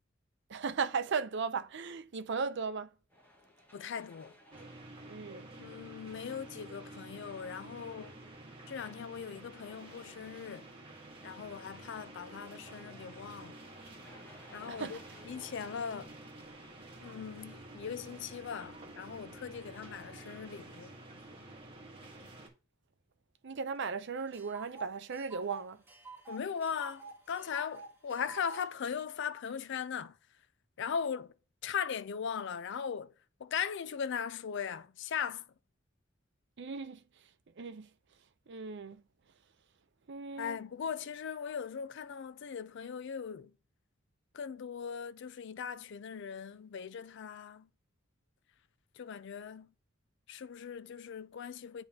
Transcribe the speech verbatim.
还算多吧？你朋友多吗？不太多，嗯，嗯，没有几个朋友。然后这两天我有一个朋友过生日，然后我还怕把他的生日给忘了，然后我就提前了，嗯，一个星期吧，然后我特地给他买了生日礼物。你给他买了生日礼物，然后你把他生日给忘了。我没有忘啊，刚才我还看到他朋友发朋友圈呢，然后我差点就忘了，然后我我赶紧去跟他说呀，吓死了。嗯嗯嗯哎，嗯，不过其实我有的时候看到自己的朋友又有更多，就是一大群的人围着他，就感觉是不是就是关系会